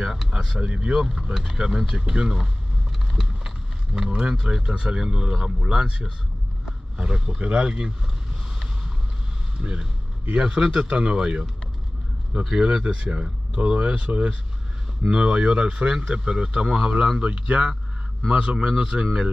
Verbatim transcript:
Ya alivió prácticamente aquí uno uno entra y están saliendo las ambulancias a recoger a alguien. Miren, y al frente está Nueva York, lo que yo les decía, ¿ven? Todo eso es Nueva York al frente, pero estamos hablando ya más o menos en el